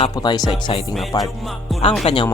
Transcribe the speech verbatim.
po tayo sa exciting na part, ang kanyang